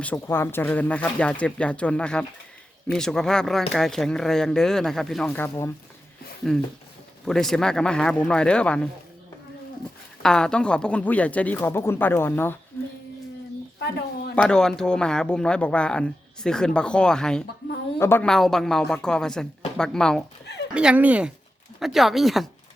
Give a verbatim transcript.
สุขความเจริญนะครับอย่าเจ็บอย่าจนนะครับมีสุขภาพร่างกายแข็งแรงเด้อนะครับพี่น้องครับผมอืมผู้ใดเสียมากกับมาหาผมหน่อยเด้อบ้านนี้อ่าต้องขอบพระคุณผู้ใหญ่ใจดีขอบพระคุณป้าดอนเนาะป้าดอนป้าดอนโทรมาหาบุ๋มน้อยบอกว่าอันซื้อคืนบักข้อให้บักเมาเออบักเมาบักเมาบักคอว่าซั่นบักเมาไม่ยังนี่มาจอบไม่ยัง